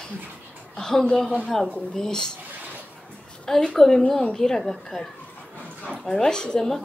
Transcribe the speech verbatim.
aho ngaho ntabwo mbeshya ariko bimwe wambwiraga kare wari washyizemo